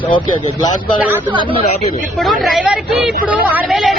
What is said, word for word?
okay glass బాగా ఇప్పుడు driver కి ఇప్పుడు ఆరు వేలు